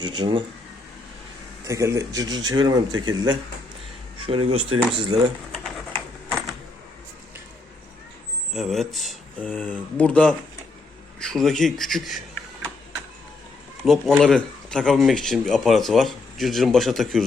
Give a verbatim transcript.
Cırcırını tek elle cırcır çeviremem tek elle. Şöyle göstereyim sizlere. Evet. Ee, burada şuradaki küçük lokmaları takabilmek için bir aparatı var. Cırcırın başına takıyoruz.